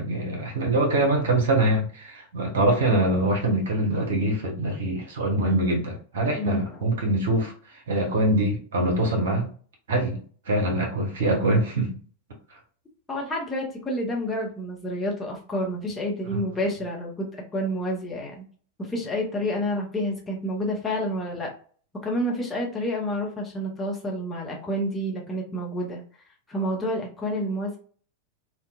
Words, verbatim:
يعني احنا اللي هو كمان كام سنة يعني. تعرفي أنا وإحنا بنتكلم دلوقتي جه في دماغي سؤال مهم جدا، هل إحنا ممكن نشوف الأكوان دي أو نتواصل معاها؟ هل فعلا أكوان في أكوان؟ هو لحد دلوقتي كل ده مجرد نظريات وأفكار، مفيش أي دليل مباشر على وجود أكوان موازية يعني. مفيش أي طريقة نعرف بيها إذا كانت موجودة فعلا ولا لأ. وكمان مفيش أي طريقة معروفة عشان نتواصل مع الأكوان دي لو كانت موجودة. فموضوع الأكوان الموازية